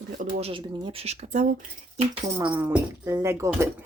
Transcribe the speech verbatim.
sobie odłożę, żeby mi nie przeszkadzało. I tu mam mój legowy